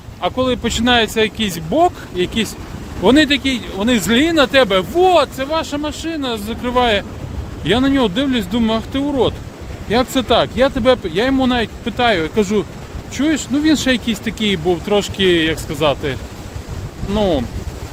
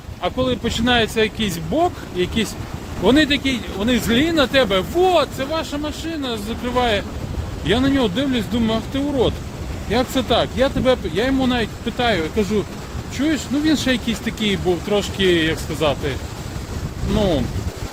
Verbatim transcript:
А коли починається якийсь бок, якісь, вони такі, вони злі на тебе, вот, це ваша машина закриває. Я на нього дивлюсь, думаю, ах ти урод. Як це так? Я тебе, я йому навіть питаю, я кажу, чуєш, ну він ще якийсь такий був, трошки, як сказати, ну,